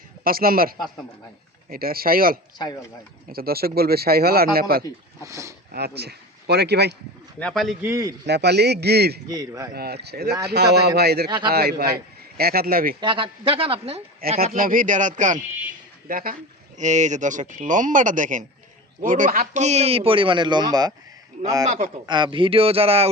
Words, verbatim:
পাঁচ নাম্বার পাঁচ নাম্বার ভাই এটা শাইওয়াল শাইওয়াল ভাই আচ্ছা দর্শক বলবে শাইওয়াল আর নেপাল আচ্ছা আচ্ছা পরে কি ভাই নেপালি গির নেপালি গির গির ভাই আচ্ছা এদের খাওয়া ভাই এদের খাই ভাই এক হাত লাভি এক হাত দেখান আপনি এক হাত লাভি দেড় হাত কান দেখান এই যে দর্শক লম্বাটা দেখেন ওটা কি পরিমাণে লম্বা লম্বা কত ভিডিও যারা